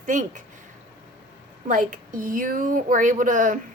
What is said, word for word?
think, like, you were able to